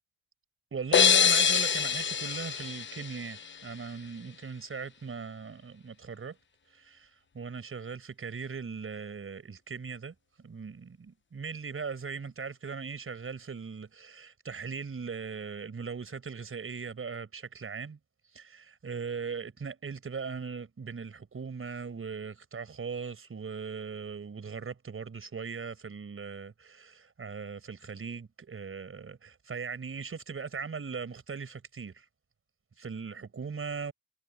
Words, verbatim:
والله انا عايز اقول لك انا حياتي كلها في الكيمياء يعني. انا يمكن من ساعه ما ما اتخرجت وانا شغال في كارير ال- الكيمياء ده. ملي بقى زي ما انت عارف كده انا ايه شغال في ال- تحليل آه، الملوثات الغذائيه بقى بشكل عام. آه، اتنقلت بقى بين الحكومة وقطاع خاص و... واتغربت برضو شوية في ال... آه، في الخليج. آه، فيعني شفت بيئات عمل مختلفة كتير في الحكومة.